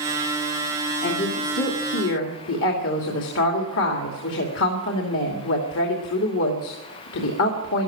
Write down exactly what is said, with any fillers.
And he could still hear the echoes of the startled cries which had come from the men who had threaded through the woods to the up-pointed